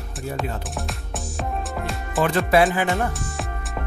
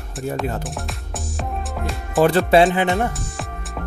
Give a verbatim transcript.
और यार दिखाता हूँ, और जो पेन हेड है ना